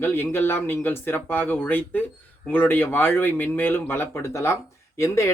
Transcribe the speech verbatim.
எங்கெல்லாம் நீங்கள் சிறப்பாக உழைத்து உங்களுடைய வாழ்வை மென்மேலும் வளப்படுத்தலாம், எந்த